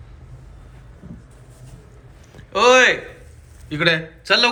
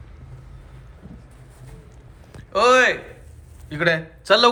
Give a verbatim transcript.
ओय इकडे चल.